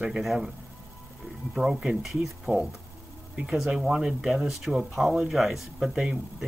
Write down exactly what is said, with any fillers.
I could have broken teeth pulled, because I wanted Dennis to apologize, but they, they